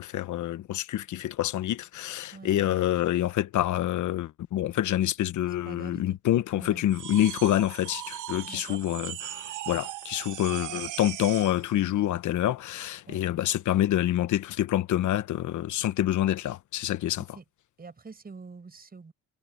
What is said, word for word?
faire, heu, une grosse cuve qui fait trois cents litres et Ouais. heu et en fait par, heu, bon en fait j'ai un espèce de Manœuvre. une pompe en fait, Ouais. une une électrovanne en fait si tu veux qui D'accord. s'ouvre, heu, voilà, qui s'ouvre, heu, tant de temps, heu, tous les jours à telle heure et heu, Ouais. bah, ça te permet d'alimenter toutes tes plantes de tomates, heu, sans que tu aies besoin d'être là. C'est ça qui est sympa. C'est et après c'est au c'est au